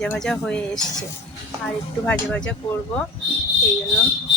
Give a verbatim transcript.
ভাজা ভাজা হয়ে এসছে, আর একটু ভাজা ভাজা করবো, এই জন্য